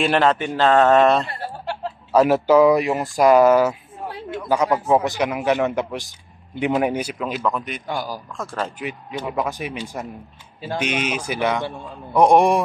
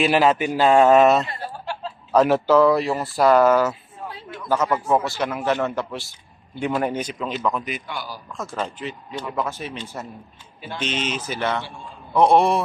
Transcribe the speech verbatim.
Tingnan natin na ano to, yung sa nakapag-focus ka ng ganon tapos hindi mo na inisip yung iba kundi makagraduate. Yung iba kasi minsan hindi sila. Oo.